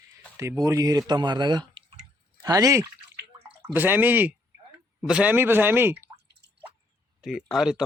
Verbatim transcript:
ਤੇ ਬੋਰ ਜੀ ਰੇਤਾ ਮਾਰਦਾ ਗਾ। ਹਾਂਜੀ ਬਸੈਮੀ ਜੀ, ਬਸੈਮੀ ਬਸੈਮੀ ਤੇ ਆ ਰੇਤਾ